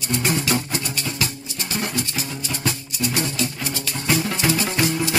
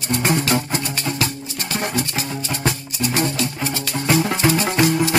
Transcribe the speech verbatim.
(no speech)